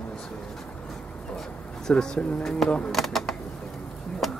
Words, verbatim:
Is it a certain angle?